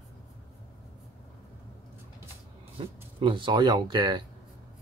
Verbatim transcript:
咁啊，所有嘅